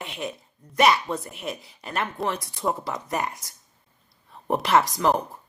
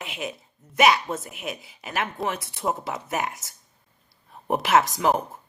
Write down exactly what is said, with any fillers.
a hit. That was a hit. And I'm going to talk about that with Pop Smoke.